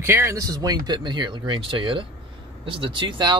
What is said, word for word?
Karen, this is Wayne Pittman here at LaGrange Toyota. This is the two thousand